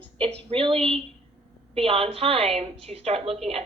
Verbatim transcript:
it's really beyond time to start looking at